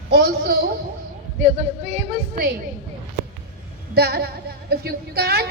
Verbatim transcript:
Also, there's a famous saying that if you can't